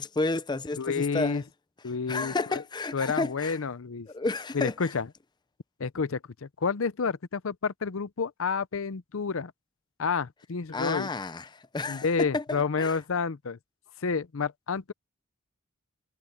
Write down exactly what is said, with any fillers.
respuesta, sí, esta sí está. Luis, Luis, tú, tú eras bueno, Luis. Mira, escucha, escucha, escucha. ¿Cuál de estos artistas fue parte del grupo Aventura? A. Prince Royce. Ah, B. Romeo Santos. C. Marc Anthony.